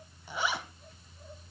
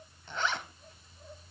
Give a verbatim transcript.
(no speech)